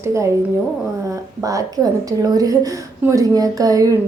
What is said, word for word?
കഴിഞ്ഞു. ബാക്കി വന്നിട്ടുള്ള ഒരു മുരിങ്ങക്കായും ഉണ്ട്.